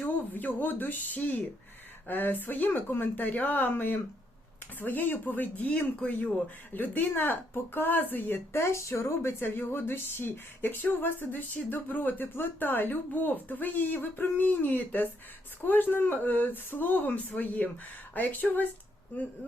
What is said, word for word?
що в його душі, своїми коментарями, своєю поведінкою людина показує те, що робиться в його душі. Якщо у вас у душі добро, теплота, любов, то ви її випромінюєте з кожним словом своїм. А якщо у вас